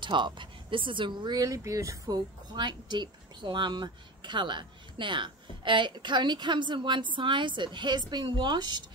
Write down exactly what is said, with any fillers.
top. This is a really beautiful, quite deep plum color. Now, uh, it only comes in one size. It has been washed.